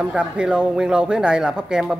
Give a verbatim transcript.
năm trăm kilo nguyên lô, phía này là bắp kem ba